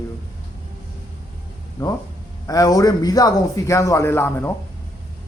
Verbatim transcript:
နော်အဲဟိုတဲ့မိသားကုံစီကန်းသွားလဲလာမယ်နော်